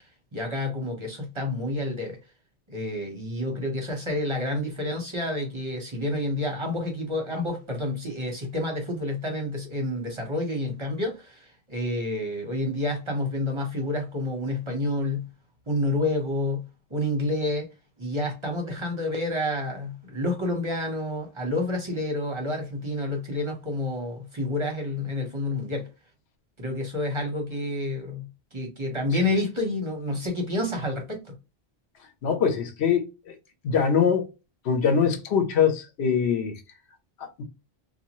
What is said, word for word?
Y acá como que eso está muy al debe. Eh, y yo creo que esa es la gran diferencia de que si bien hoy en día ambos equipos, ambos, perdón, si- eh, sistemas de fútbol están en, des- en desarrollo y en cambio, eh, hoy en día estamos viendo más figuras como un español, un noruego, un inglés, y ya estamos dejando de ver a los colombianos, a los brasileros, a los argentinos, a los chilenos como figuras en, en el fútbol mundial. Creo que eso es algo que, que, que también he visto y no, no sé qué piensas al respecto. No, pues es que ya no, tú ya no escuchas eh,